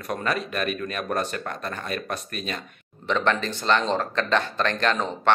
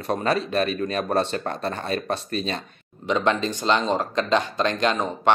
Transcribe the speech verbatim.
Info menarik dari dunia bola sepak tanah air pastinya. Berbanding Selangor, Kedah, Terengganu,